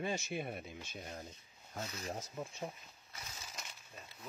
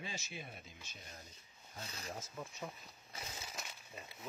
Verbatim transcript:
ماشي. هذه مش هذه هذه عصبرشة.